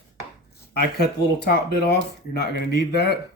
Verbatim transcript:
I cut the little top bit off. You're not going to need that.